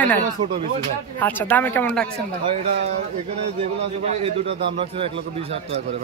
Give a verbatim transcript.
আচ্ছা, দামে কেমন রাখছেন ভাই? এটা এখানে যেগুলো আছে ভাই এই দুটো দাম রাখছে এক লক্ষ বিশ হাজার টাকা করে।